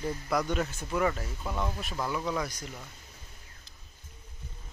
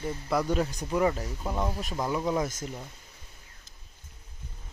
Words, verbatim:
বাদুড়ে খেছে পুরোটাই, কলা অবশ্য ভালো কলা হয়েছিল।